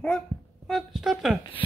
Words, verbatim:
What? What? Stop that.